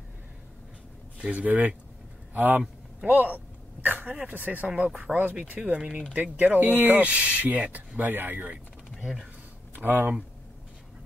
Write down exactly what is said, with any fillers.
Crazy baby. Um. Well, kind of have to say something about Crosby too. I mean, he did get a little cup. He's shit. But yeah, you're right. Man. Um.